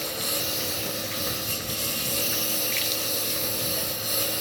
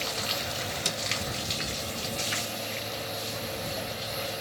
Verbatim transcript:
(no speech)